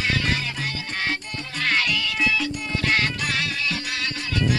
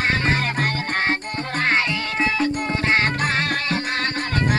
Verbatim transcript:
(no speech)